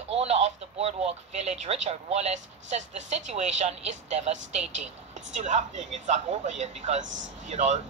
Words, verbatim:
The owner of the Boardwalk Village, Richard Wallace, says the situation is devastating. It's still happening. It's not over yet because, you know,